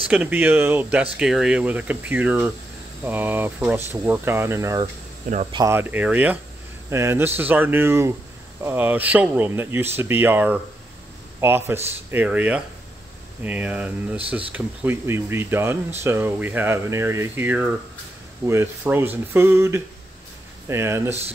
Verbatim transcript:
It's going to be a little desk area with a computer uh, for us to work on in our in our pod area. And this is our new uh, showroom that used to be our office area. And this is completely redone. So we have an area here with frozen food, and this is